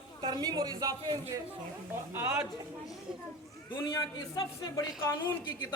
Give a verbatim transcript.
तरमीम और इजाफे हुए और आज दुनिया की सबसे बड़ी कानून की किताब